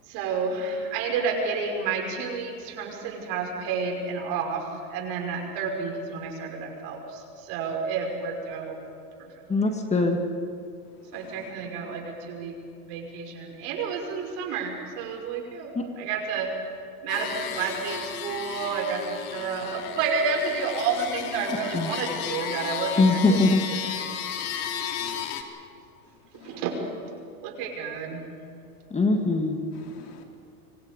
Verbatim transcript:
So I ended up getting my two weeks from Cintas paid and off, and then that third week is when I started at Phelps. So it worked out perfect. That's good. So I technically got like a two-week vacation, and it was in summer, so it was like, oh, I got to Madison Landscape School. I got to uh, like I got to do all the things I really wanted to do that I wasn't. Look at God. Mm-hmm.